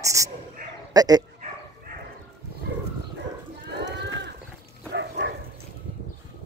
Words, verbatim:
Ê, ê.